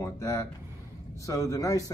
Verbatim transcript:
want that. So the nice thing